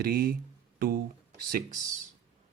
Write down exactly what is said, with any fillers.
three two six.